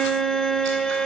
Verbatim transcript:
(no speech)